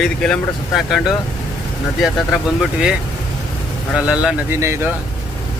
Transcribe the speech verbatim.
ಐದು ಕಿಲೋಮೀಟರ್ ಸುತ್ತ ಹಾಕೊಂಡು ನದಿ ಹತ್ತತ್ರ ಬಂದ್ಬಿಟ್ವಿ. ನೋಡಲ್ಲೆಲ್ಲ ನದಿನೇ ಇದು.